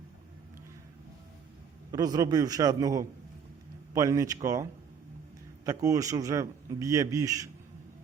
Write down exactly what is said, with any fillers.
Розробив ще одного пальничка, такого, що вже б'є більш